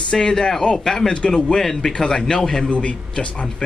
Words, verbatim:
say that, oh, Batman's gonna win because I know him, it will be just unfair.